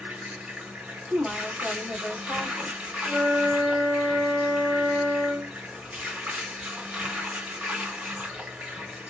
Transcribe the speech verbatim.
Smile, Johnny Heberto.